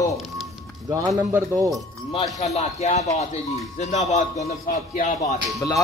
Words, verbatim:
गां नंबर दो। माशाल्लाह क्या बात है जी, जिंदाबाद गौनब साहब, क्या बात है।